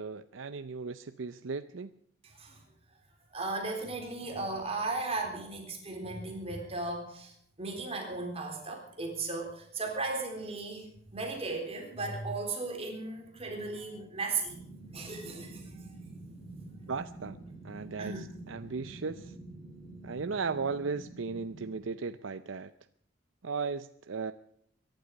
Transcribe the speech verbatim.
Uh, any new recipes lately? Uh, definitely, uh, I have been experimenting with uh, making my own pasta. It's uh, surprisingly meditative, but also incredibly messy. Pasta. Uh, that's ambitious. Uh, you know, I've always been intimidated by that. Oh, it's, uh,